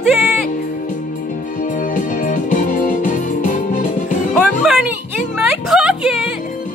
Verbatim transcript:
Or money in my pocket.